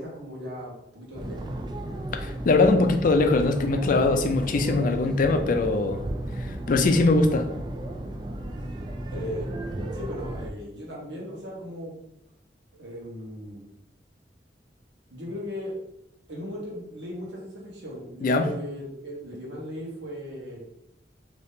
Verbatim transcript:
La verdad, un poquito de lejos, no es que me he clavado así muchísimo en algún tema, pero, pero sí, sí me gusta. Eh, sí, bueno, eh, yo también, o sea, como em, yo creo que en un momento leí mucha ciencia ficción. Yo creo ¿Ya? que el- el- la que más leí fue